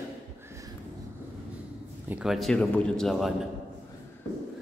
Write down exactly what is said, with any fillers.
И квартира будет за вами.